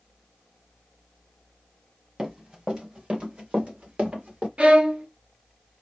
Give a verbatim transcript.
(no speech)